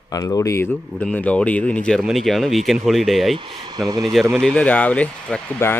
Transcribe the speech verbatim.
Unload ചെയ്തു, ഇവിടുന്ന് load ചെയ്തു. ഇനി ജർമ്മനിക്കാണ്, വീക്കെൻഡ് ഹോളിഡേ ആയി. നമുക്കിനി ജർമ്മനിയിൽ രാവിലെ ട്രക്ക് ബാൻ